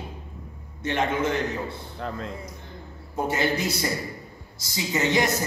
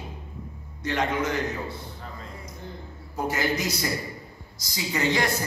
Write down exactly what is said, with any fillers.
de la gloria de Dios. Amén. Porque Él dice, si creyese,